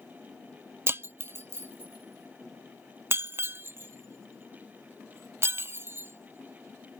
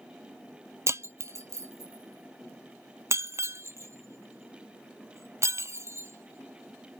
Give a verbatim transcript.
(no speech)